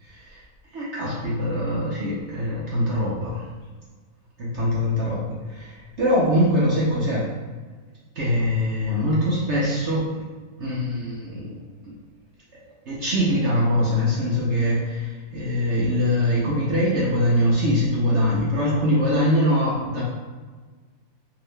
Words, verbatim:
Eh, caspita, sì, è tanta roba. È tanta tanta roba. Però comunque lo sai cos'è? Che molto spesso mm, è ciclica la cosa, nel senso che eh, il- i copy trader guadagnano sì se tu guadagni, però alcuni guadagnano da